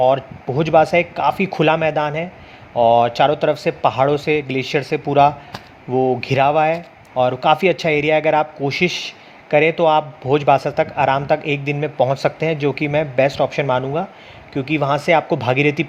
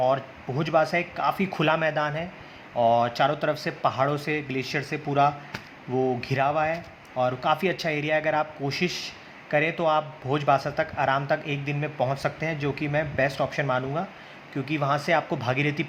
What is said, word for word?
और भुजबासा एक काफ़ी खुला मैदान है और चारों तरफ से पहाड़ों से, ग्लेशियर से पूरा वो घिरा हुआ है और काफ़ी अच्छा एरिया है। अगर आप कोशिश करें तो आप भुजबासा तक आराम तक एक दिन में पहुंच सकते हैं, जो कि मैं बेस्ट ऑप्शन मानूंगा, क्योंकि वहां से आपको भागीरथी